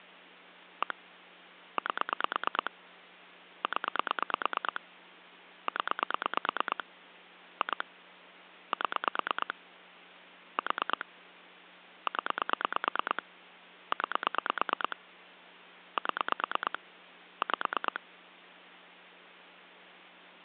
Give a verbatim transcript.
(no speech)